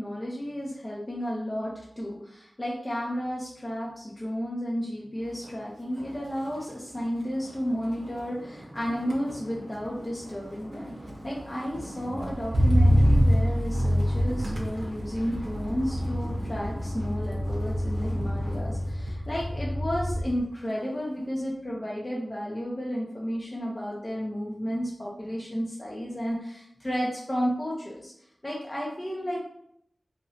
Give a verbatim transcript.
Technology is helping a lot too, like cameras, traps, drones, and G P S tracking. It allows scientists to monitor animals without disturbing them. Like, I saw a documentary where researchers were using drones to track snow leopards in the Himalayas. Like, it was incredible because it provided valuable information about their movements, population size, and threats from poachers. Like, I feel like